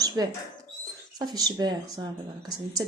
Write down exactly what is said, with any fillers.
شبع صافي شبع صافي بركة.